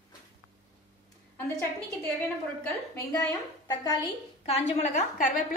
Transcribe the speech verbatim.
அந்த சட்னிக்கு தேவையான பொருட்கள் வெங்காயம், தக்காளி, காஞ்ச மிளகாய், கருவேப்பிலை,